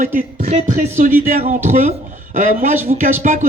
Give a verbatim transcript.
été très très solidaires entre eux. Euh, moi, je vous cache pas que